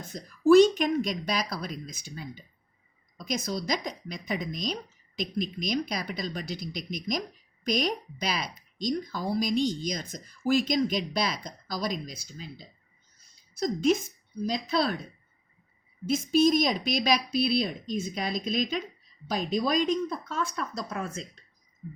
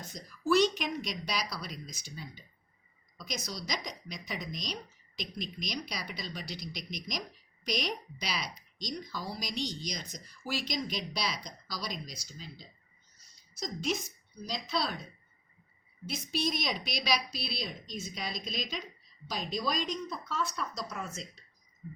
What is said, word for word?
we can get back our investment. Okay, so that method name, technique name, capital budgeting technique name, pay back. In how many years we can get back our investment. So this method, this period, payback period is calculated by dividing the cost of the project